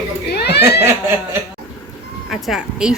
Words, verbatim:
আচ্ছা এই